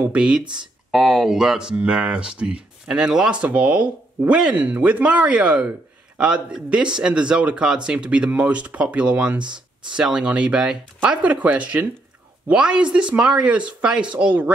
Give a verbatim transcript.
beads. Oh, that's nasty. And then last of all, Win with Mario. Uh, this and the Zelda card seem to be the most popular ones selling on eBay. I've got a question. Why is this Mario's face all red?